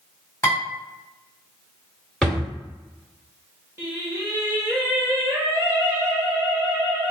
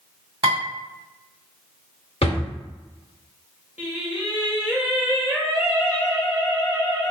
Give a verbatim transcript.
(no speech)